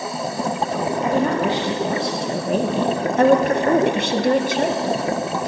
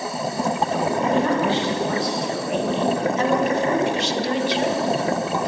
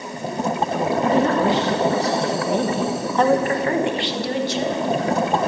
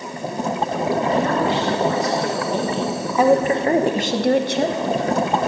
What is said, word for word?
Not the heat, maybe. I would prefer that you should do it gently.